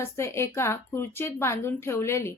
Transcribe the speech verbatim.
असते एका खुर्चीत बांधून ठेवलेली